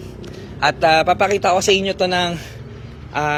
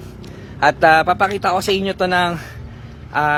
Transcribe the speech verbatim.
At uh, papakita ko sa inyo to ng uh,